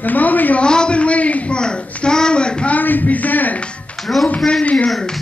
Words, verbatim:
The moment you've all been waiting for. Starwood proudly presents an old friend of yours.